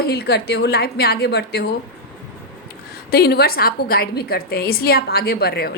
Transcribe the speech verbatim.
Heal करते हो, life में आगे बढ़ते हो तो यूनिवर्स आपको गाइड भी करते हैं, इसलिए आप आगे बढ़ रहे हो।